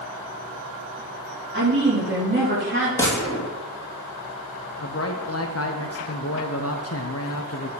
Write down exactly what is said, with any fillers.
I mean that there never can be. A bright, black-eyed Mexican boy of about ten ran out to report